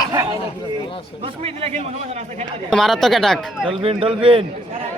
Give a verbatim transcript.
মারাত্মক attack. Dolphin dolphin